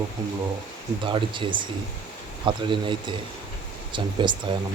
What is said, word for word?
రూపంలో దాడి చేసి అతడినైతే చంపేస్తాయన్నమాట.